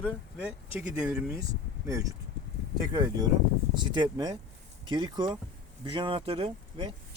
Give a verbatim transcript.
ve çeki demirimiz mevcut. Tekrar ediyorum. Stepme, kiriko, büjen anahtarı ve